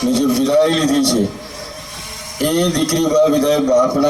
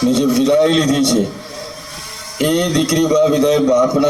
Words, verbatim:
જે વિદાય લીધી છે એ દીકરી બા વિદાય બાપના